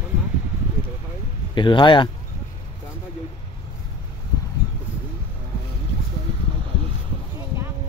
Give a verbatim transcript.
Cái thứ hai à?